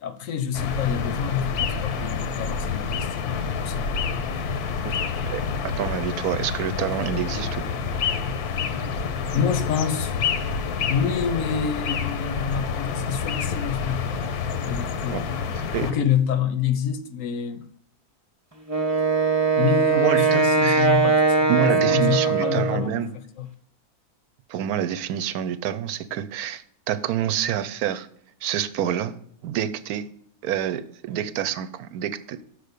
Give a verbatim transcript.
Après, je sais pas, il y a des gens qui pensent pas que le talent ça n'existe pas comme ça. Attends, ma vie, toi, est-ce que le talent il existe ou Moi, je pense, oui, mais la conversation est assez différente. Ok, le talent il existe, mais. mais moi, le talent, moi, la définition du talent même, pour moi, la définition du talent, c'est que tu as commencé à faire ce sport-là dès que tu euh, dès que tu as cinq ans. Dès que